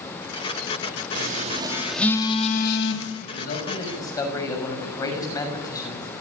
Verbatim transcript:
resulting in the discovery of one of the greatest mathematicians